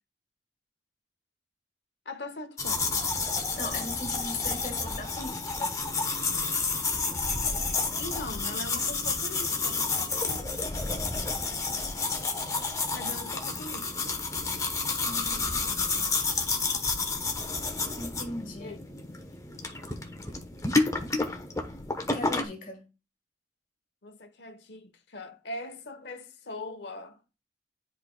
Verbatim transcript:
Até certo ponto. Não, é no sentido de ser questão da política. Então, ela é uma pessoa política. Mas ela é uma pessoa política. Entendi. Quero dica. Você quer dica? Essa pessoa